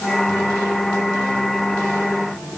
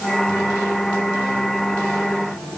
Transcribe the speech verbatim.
(no speech)